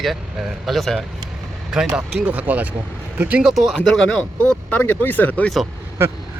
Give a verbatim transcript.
이게 예, 날렸어요. 그러니까 낀 거 갖고 와가지고 그 낀 것도 안 들어가면 또 다른 게 또 있어요. 또 있어.